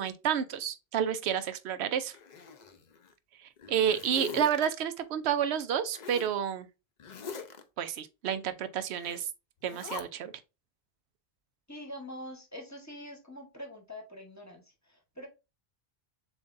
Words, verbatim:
hay tantos. Tal vez quieras explorar eso. Eh, y la verdad es que en este punto hago los dos, pero pues sí, la interpretación es demasiado chévere. Y digamos, esto sí es como pregunta de pura ignorancia. Pero